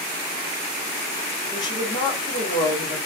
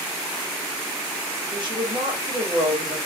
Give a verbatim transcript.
We should not for the world